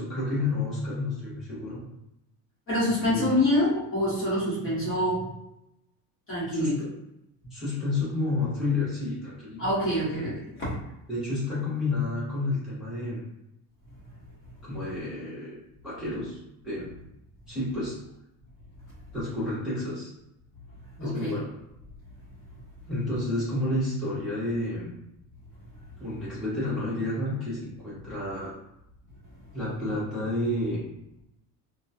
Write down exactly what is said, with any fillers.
Creo que ganó Oscar, no estoy muy seguro. ¿Pero suspenso Eh, miedo o solo suspenso tranquilito? suspe- Suspenso como thriller, sí, Ah, tranquilito. ok, ok, ok. De hecho, está combinada con el tema de como de vaqueros. De, sí, pues transcurre en Texas. Es Ok. muy bueno. Entonces es como la historia de un ex veterano de guerra que se encuentra la plata de